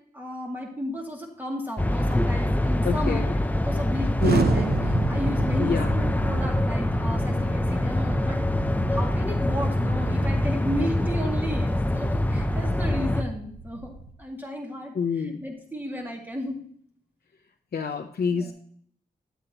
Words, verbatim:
uh, my pimples also comes out now sometimes in summer Okay. because of the heat. I use many Yeah. skincare products like uh, salicylic acid and all, but how can it work? No, if I take milk tea only, so that's the reason. So I'm trying hard. Mm. Let's see when I can. Yeah, please